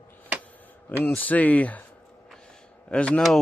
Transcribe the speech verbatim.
We can see there's no